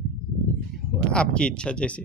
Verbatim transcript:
आपकी इच्छा जैसी।